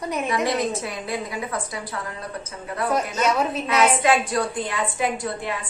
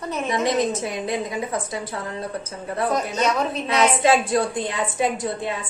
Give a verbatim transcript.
నన్నే విన్ చేయండి, ఎందుకంటే ఫస్ట్ టైం ఛానల్ లోకి వచ్చాను కదా. ఓకేనా? ఎవరు విన్ హ్యాష్ ట్యాగ్ జ్యోతి హ్యాష్ ట్యాగ్ జ్యోతి హ్యాష్